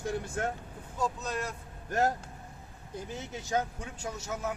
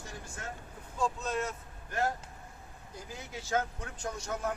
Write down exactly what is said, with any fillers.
kulüplerimize, football players ve emeği geçen kulüp çalışanlarına